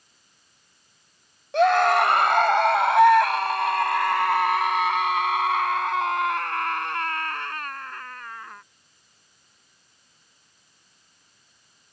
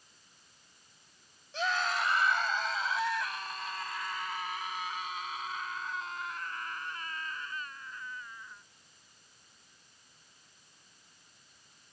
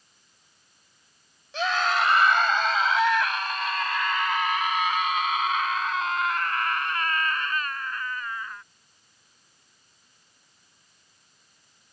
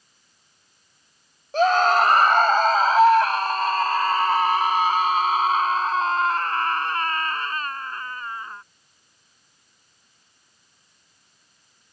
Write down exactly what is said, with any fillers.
(no speech)